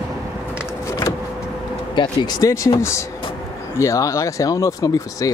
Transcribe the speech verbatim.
Got the extensions. Yeah, like I said, I don't know if it's gonna be for sale.